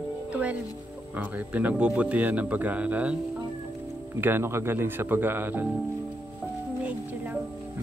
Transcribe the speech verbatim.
twelve. Okay, pinagbubutihan ng pag-aaral? Opo. Gaano kagaling sa pag-aaral? Medyo lang.